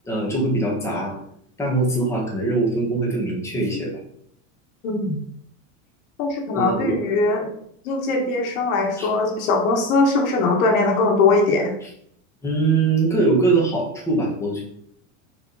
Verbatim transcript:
呃，就会比较杂。大公司的话，可能任务分工会更明确一些吧。嗯。但是可能对嗯，于应届毕业生来说，小公司是不是能锻炼的更多一点？嗯，各有各的好处吧，我觉得。